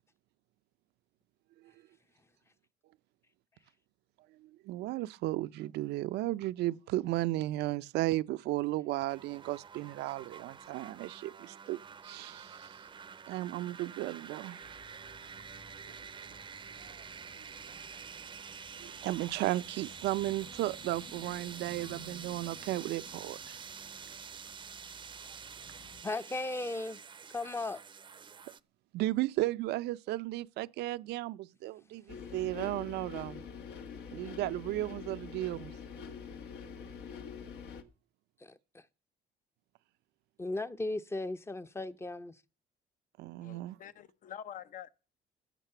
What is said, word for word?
Why the fuck would you do that? Why would you just put money in here and save it for a little while, then go spend it all at one time? That shit be stupid. I'm, I'm gonna do better though. I've been trying to keep some in the tuck though for rainy days. I've been doing okay with that part. Hakeem, come up. D B said you out here selling these fake ass gambles. That's what D B said. I don't know though. You got the real ones or the deal ones? Not D B said he's selling fake gambles. Mm-hmm. No, I got